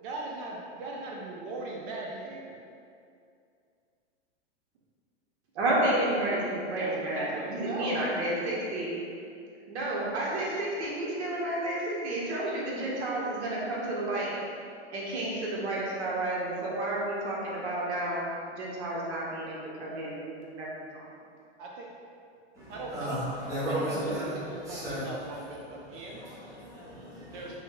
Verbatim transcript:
God is not God is not rewarding bad behavior. I heard they getting ready to replace that. What you We in know. Isaiah sixty. No, Isaiah sixty. We still in Isaiah sixty. It tells you the Gentiles is going to come to the light and kings to the brightness of thy rising. So why are we talking about now Gentiles not being able to come in when we've never been talking about that? I think I don't think Uh, may I I don't think represent the Isaiah sixty is talking sir. about salvation, but again, there's